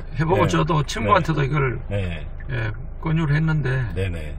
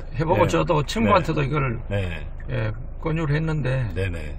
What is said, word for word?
해보고 네. 저도 친구한테도 네. 이걸 네. 예, 권유를 했는데 네네.